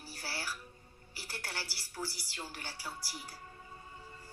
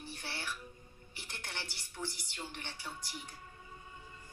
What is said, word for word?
l'univers était à la disposition de l'Atlantide.